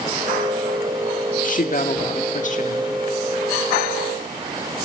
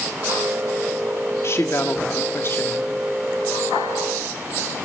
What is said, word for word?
She babbled out a question.